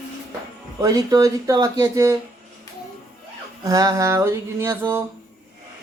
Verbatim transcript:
ওই দিকটা ওই দিকটা বাকি আছে। হ্যাঁ হ্যাঁ ওই দিকটা নিয়ে আসো।